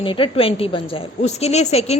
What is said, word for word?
Denominator twenty बन जाए। उसके लिए सेकेंड